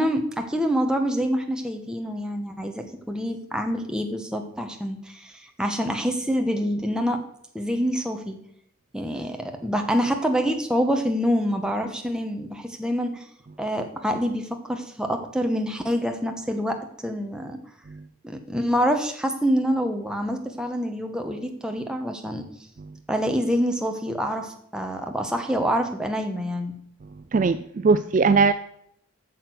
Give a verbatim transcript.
اكيد الموضوع مش زي ما احنا شايفينه، يعني عايزاكي تقولي اعمل ايه بالظبط عشان عشان احس بال... ان انا ذهني صافي. يعني ب... انا حتى بجد صعوبة في النوم، ما بعرفش انام، بحس دايما آه، عقلي بيفكر في اكتر من حاجة في نفس الوقت. م- ما اعرفش، حاسة ان انا لو عملت فعلا اليوجا، قولي الطريقة علشان الاقي ذهني صافي واعرف آه، ابقى صاحية واعرف ابقى نايمة يعني. تمام، بصي انا